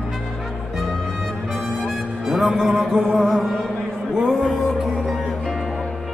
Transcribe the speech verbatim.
And I'm gonna go out walking.